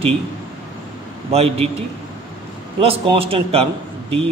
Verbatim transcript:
t by dt plus constant term dy